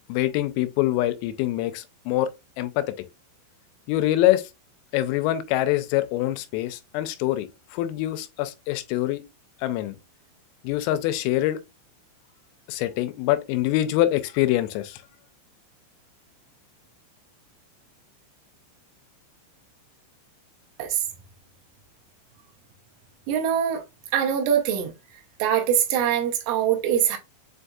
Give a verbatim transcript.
Waiting people while eating makes more empathetic. You realize everyone carries their own space and story. Food gives us a story, I mean, gives us the shared setting but individual experiences. Yes. You know, another thing that stands out is